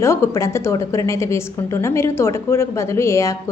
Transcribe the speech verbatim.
లో గుప్పడంత తోటకూరని అయితే వేసుకుంటున్నా. మీరు తోటకూరకు బదులు ఏ ఆకు